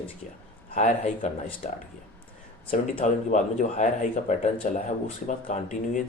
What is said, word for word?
किया, higher high करना start किया। सेवेंटी थाउजेंड के बाद में जो हायर हाई का पैटर्न चला है वो उसके बाद कंटिन्यूएस